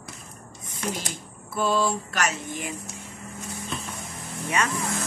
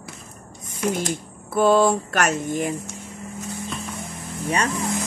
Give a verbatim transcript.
silicón caliente. ¿Ya?